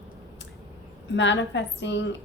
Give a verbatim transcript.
manifesting